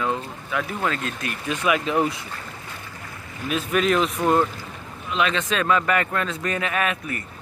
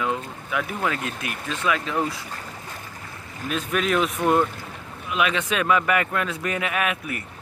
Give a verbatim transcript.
I do want to get deep, just like the ocean. And this video is for, like I said, my background is being an athlete.